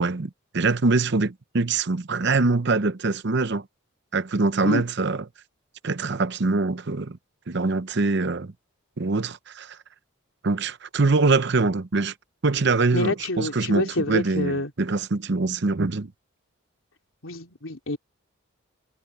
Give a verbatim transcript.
ouais, déjà tomber sur des contenus qui sont vraiment pas adaptés à son âge, hein. À coup Mm. d'Internet, euh, tu peux être très rapidement un peu désorienté euh, ou autre. Donc, toujours j'appréhende. Mais je- quoi qu'il Mais arrive, là, je tu, pense que je tu vois, c'est m'entourerai vrai des, que des personnes qui me renseigneront bien. oui, oui.